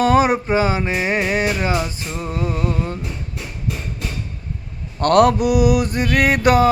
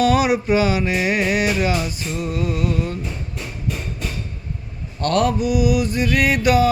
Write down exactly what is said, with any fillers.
আমার প্রাণের রাসূল অবুঝ হৃদয়